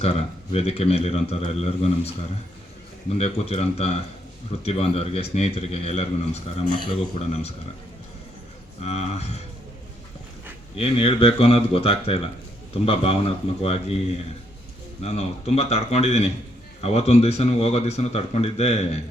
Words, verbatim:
ನಮಸ್ಕಾರ. ವೇದಿಕೆ ಮೇಲಿರೋಂಥವ್ರು ಎಲ್ಲರಿಗೂ ನಮಸ್ಕಾರ. ಮುಂದೆ ಕೂತಿರೋಂಥ ವೃತ್ತಿ ಬಾಂಧವರಿಗೆ, ಸ್ನೇಹಿತರಿಗೆ ಎಲ್ಲರಿಗೂ ನಮಸ್ಕಾರ. ಮಕ್ಕಳಿಗೂ ಕೂಡ ನಮಸ್ಕಾರ. ಏನು ಹೇಳಬೇಕು ಅನ್ನೋದು ಗೊತ್ತಾಗ್ತಾಯಿಲ್ಲ. ತುಂಬ ಭಾವನಾತ್ಮಕವಾಗಿ ನಾನು ತುಂಬ ತಡ್ಕೊಂಡಿದ್ದೀನಿ. ಅವತ್ತೊಂದು ದಿವಸನೂ ಹೋಗೋ ದಿವಸನೂ ತಡ್ಕೊಂಡಿದ್ದೆ.